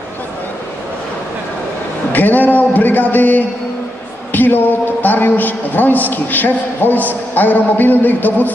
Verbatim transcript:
Generał brygady pilot Dariusz Wroński, szef wojsk aeromobilnych, dowódca